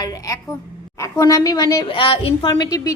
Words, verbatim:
আর এখন এখন আমি মানে ইনফরমেটিভ